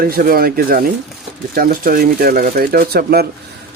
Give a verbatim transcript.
হিসেবে অনেকে জানি যে ট্রানজিস্টর লিমিটার লাগাতে। এটা হচ্ছে আপনার